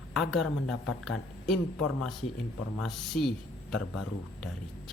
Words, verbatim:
agar mendapatkan informasi-informasi terbaru dari